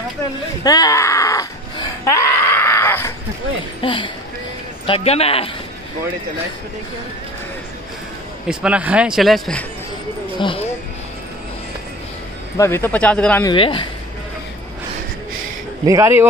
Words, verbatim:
थक गया मैं। घोड़े चला इस पे, देखिए इस पर ना है, चला इस पे। भाई तो पचास ग्राम ही हुए भिखारी। वो